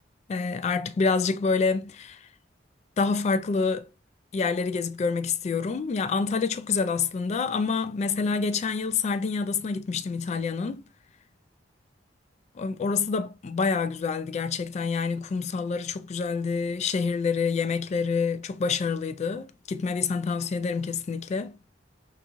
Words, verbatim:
Ee, artık birazcık böyle daha farklı yerleri gezip görmek istiyorum. Ya Antalya çok güzel aslında ama mesela geçen yıl Sardinya Adası'na gitmiştim İtalya'nın. Orası da bayağı güzeldi gerçekten. Yani kumsalları çok güzeldi, şehirleri, yemekleri çok başarılıydı. Gitmediysen tavsiye ederim kesinlikle.